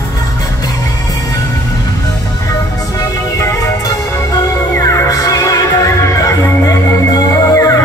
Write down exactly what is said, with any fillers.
(no speech)